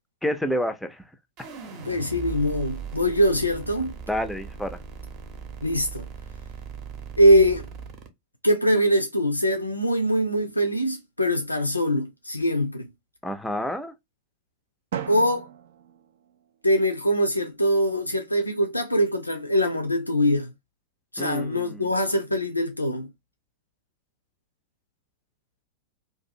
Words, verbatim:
¿Qué se le va a hacer? Pues sí, ni modo. Voy yo, ¿cierto? Dale, dispara. Listo. Eh, ¿qué prefieres tú? ¿Ser muy, muy, muy feliz, pero estar solo, siempre? Ajá. ¿O tener como cierto, cierta dificultad por encontrar el amor de tu vida? O sea, no, no Mm, vas a ser feliz del todo.